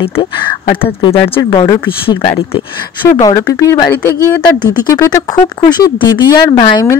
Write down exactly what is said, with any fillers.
বাড়িতে, অর্থাৎ বেদার্যের বড় পিসির বাড়িতে। সে বড় পিপির বাড়িতে গিয়ে তার দিদিকে পেয়ে তো খুব খুশি। দিদি আর ভাই মিলে